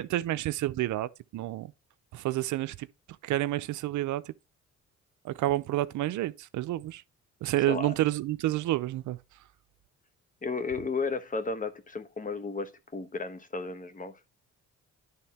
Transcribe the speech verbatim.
tens mais sensibilidade, tipo, no, para fazer cenas que tipo, requerem mais sensibilidade, tipo, acabam por dar-te mais jeito, as luvas. Assim, não, teres, não teres as luvas, no caso. Eu, eu, eu era fã de andar tipo, sempre com umas luvas tipo, grandes, estás a ver, nas mãos.